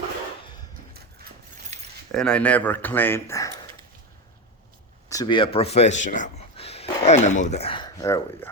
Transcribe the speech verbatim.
And I never claimed to be a professional. Let me move that. There we go.